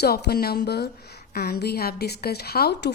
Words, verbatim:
of a number, and we have discussed how to